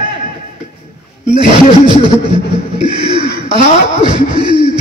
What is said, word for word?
नहीं आप